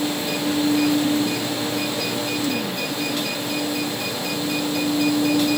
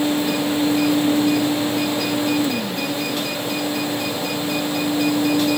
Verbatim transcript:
(no speech)